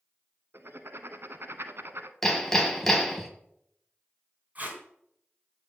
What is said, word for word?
(no speech)